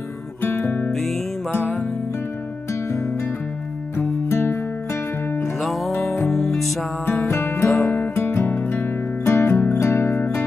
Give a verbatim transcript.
be mine. Long time.